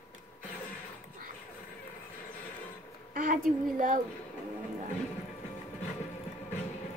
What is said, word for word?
I had to reload.